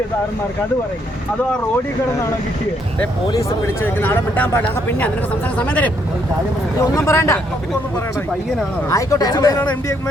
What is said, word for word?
അത് പറയും അതോ ആ റോഡിൽ കിടന്നാണോ കിട്ടിയത്? പോലീസ് പിടിച്ചു വെക്കുന്ന ആളെ വിട്ടാൻ പാടില്ല. പിന്നെ അതിനൊക്കെ സംസാരിക്കാൻ സമയം തരും. ഒന്നും പറയണ്ട. ആയിക്കോട്ടെ.